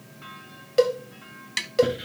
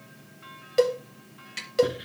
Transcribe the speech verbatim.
(no speech)